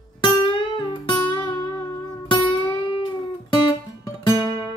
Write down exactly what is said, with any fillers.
(no speech)